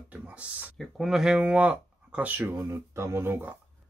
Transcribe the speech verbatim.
ってます。でこの辺は歌手を塗ったものが